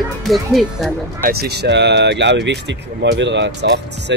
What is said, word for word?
Wirklich? Eigentlich. Es ist, äh, glaube ich, wichtig, mal wieder eine Sache zu setzen.